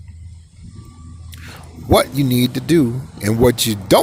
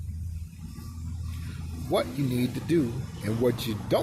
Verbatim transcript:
what you need to do and what you don't